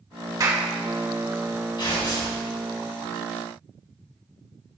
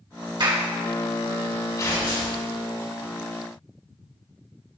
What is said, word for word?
(no speech)